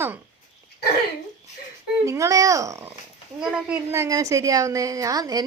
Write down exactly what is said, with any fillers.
നിങ്ങളെ ഇങ്ങനൊക്കെ ഇരുന്ന് അങ്ങനെ ശരിയാവുന്നേ? ഞാൻ